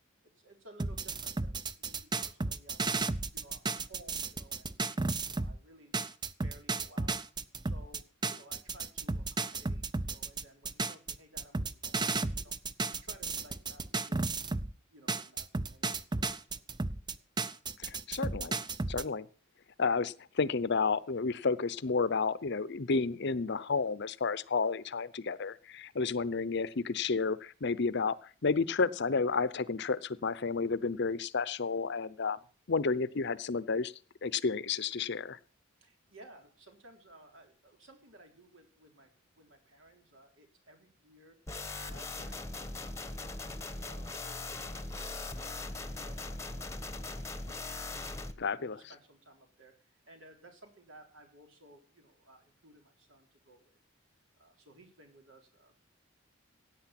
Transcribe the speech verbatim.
It's it's a little different than usually, uh, you know, I'm home, you know, and I really barely go out. So, you know, I try to accommodate, you know, and then when you tell me, hey, Dad, I'm going home, you know, I try to like not be, you know, not Certainly, certainly. Uh, I was thinking about, you know, we focused more about, you know, being in the home as far as quality time together. I was wondering if you could share maybe about maybe trips. I know I've taken trips with my family that have been very special, and um, wondering if you had some of those experiences to share. Yeah, sometimes uh, I, uh, something that I do with with my with my parents. Uh, it's every year. Fabulous. Spend some time up there, and uh, that's something that I've also, you know, uh, included my son to go with. Uh, so he's been with us. Uh,